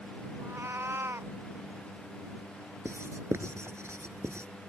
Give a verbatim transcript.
(no speech)